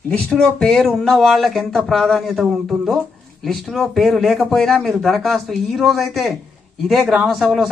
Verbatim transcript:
లిస్టులో పేరు ఉన్న వాళ్ళకి ఎంత ప్రాధాన్యత ఉంటుందో లిస్టులో పేరు లేకపోయినా మీరు దరఖాస్తు ఈ రోజైతే ఇదే గ్రామ సభలో